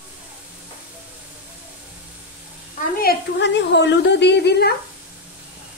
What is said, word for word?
আমি একটুখানি হলুদও দিয়ে দিলাম।